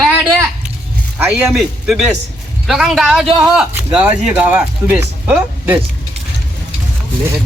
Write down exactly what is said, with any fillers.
હેડે આઈ અમે તું બેસ તો કામ ગાવા જો હો ગાવા જઈએ ગાવા તું બેસ હો બેસ